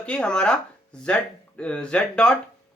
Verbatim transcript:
कि हमारा z z dot